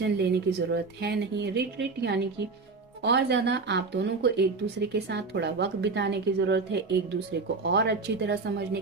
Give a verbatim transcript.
लेने की जरूरत है नहीं। रिट्रीट यानी कि और ज्यादा आप दोनों को एक दूसरे के साथ थोड़ा वक्त बिताने की जरूरत है, एक दूसरे को और अच्छी तरह समझने